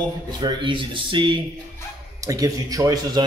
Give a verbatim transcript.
It's very easy to see. It gives you choices on